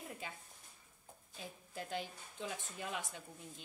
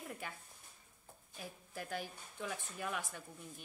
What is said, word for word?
kerge, et ta ei oleks sul jalas nagu mingi